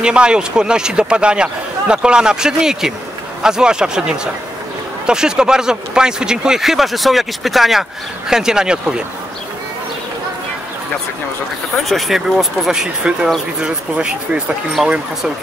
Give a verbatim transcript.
Nie mają skłonności do padania na kolana przed nikim, a zwłaszcza przed Niemcami. To wszystko bardzo Państwu dziękuję, chyba że są jakieś pytania, chętnie na nie odpowiem. Jacek, nie ma żadnych pytań? Wcześniej było spoza sitwy, teraz widzę, że spoza sitwy jest takim małym hasełkiem.